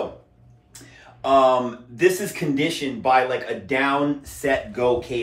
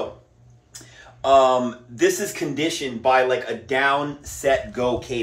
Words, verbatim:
Um, this is conditioned by like a down, set, go cadence.